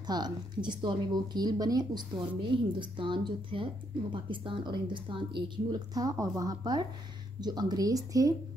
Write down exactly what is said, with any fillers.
था। जिस दौर में वो वकील बने उस दौर में हिंदुस्तान जो था वो पाकिस्तान और हिंदुस्तान एक ही मुल्क था और वहाँ पर जो अंग्रेज़ थे